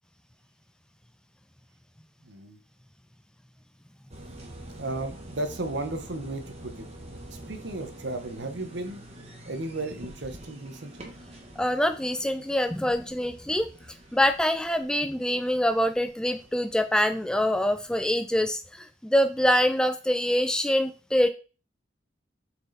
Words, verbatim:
Uh, that's a wonderful way to put it. Speaking of travel, have you been anywhere interesting recently? Uh, not recently, unfortunately, but I have been dreaming about a trip to Japan uh, uh, for ages. The blend of the ancient